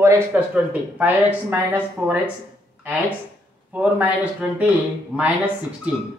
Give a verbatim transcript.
four x plus twenty, five x minus four x, x, four minus twenty minus sixteen.